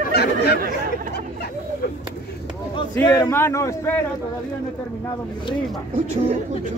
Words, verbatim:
Sí, hermano, espera, todavía no he terminado mi rima.